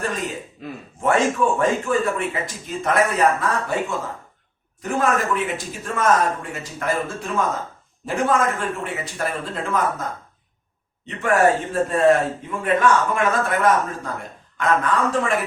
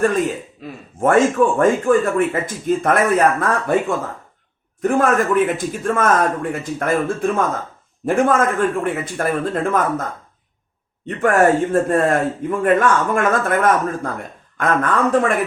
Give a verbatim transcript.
வைகோ வைகோ இருக்கக்கூடிய கட்சிக்கு தலைவர் யாருன்னா வைகோ தான். திருமா இருக்கக்கூடிய கட்சிக்கு திருமா இருக்கக்கூடிய கட்சிக்கு தலைவர் வந்து திருமா தான். நெடுமாற இருக்கக்கூடிய கட்சி தலைவர் வந்து நெடுமாறன் தான். இப்ப இந்த இவங்க எல்லாம் அவங்கள தான் தலைவராக முன்னிறுத்தாங்க. ஆனா நாம் தமிழக